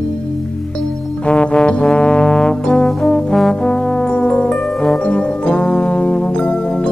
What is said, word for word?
(no speech)